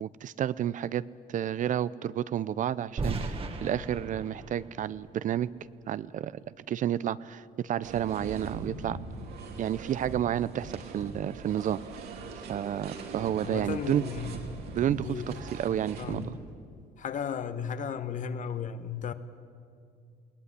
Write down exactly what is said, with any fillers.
وبتستخدم حاجات غيرها وبتربطهم ببعض عشان في الآخر محتاج على البرنامج على الابلكيشن يطلع يطلع رسالة معينة أو يطلع يعني في حاجة معينة بتحصل في ال- في النظام. ف- فهو ده يعني بدون عامة بدون دخول في تفاصيل قوي يعني في الموضوع. حاجة دي حاجة ملهمة أوي يعني. أنت